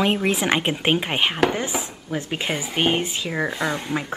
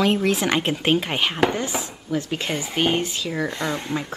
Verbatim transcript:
The only reason I can think I had this was because these here are my